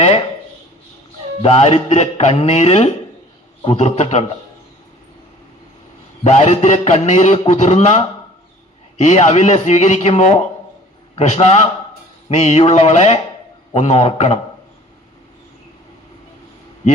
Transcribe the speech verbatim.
ദാരിദ്ര്യ കണ്ണീരിൽ കുതിർത്തിട്ടുണ്ട്. ദാരിദ്ര്യ കണ്ണീരിൽ കുതിർന്ന ഈ അവില് സ്വീകരിക്കുമ്പോ കൃഷ്ണ നീ ഈയുള്ളവളെ ഒന്ന് ഓർക്കണം.